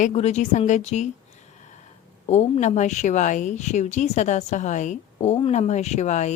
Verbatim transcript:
गुरु जी संगत जी, ओम नमः शिवाय। शिवजी सदा सहाय। ओम नमः शिवाय।